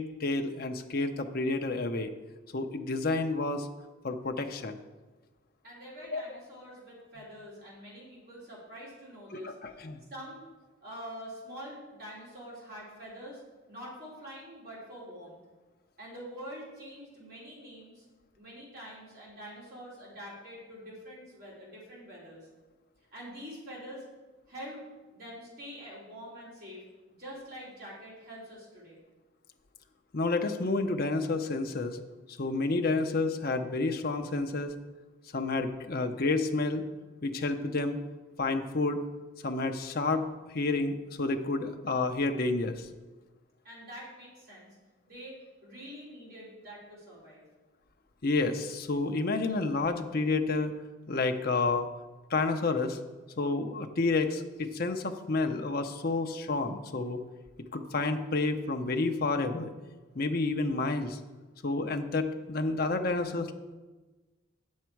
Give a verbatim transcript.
tail and scare the predator away. So its design was for protection. And there were dinosaurs with feathers, and many people surprised to know this. Some uh, small dinosaurs had feathers, not for flying but for warmth. And the world changed many names many times, and dinosaurs adapted to different weather, different weathers. And these feathers helped them stay uh, warm and safe, just like jacket helps us today. Now let us move into dinosaur senses. So many dinosaurs had very strong senses. Some had uh, great smell, which helped them find food. Some had sharp hearing, so they could uh, hear dangers. And that makes sense. They really needed that to survive. Yes, so imagine a large predator like uh, Tyrannosaurus. So a T Rex, its sense of smell was so strong, so it could find prey from very far away, maybe even miles. So and that then the other dinosaurs